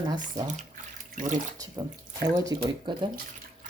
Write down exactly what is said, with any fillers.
놨어. 물이 지금 데워지고 있거든.